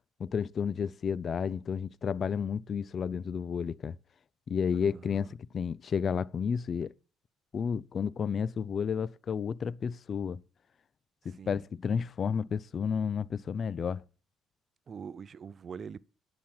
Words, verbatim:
um transtorno de ansiedade, então a gente trabalha muito isso lá dentro do vôlei, cara. E aí a criança que tem, chega lá com isso, e o- quando começa o vôlei, ela fica outra pessoa. Você Sim. parece que transforma a pessoa num- numa pessoa melhor. O, o, es- o vôlei, ele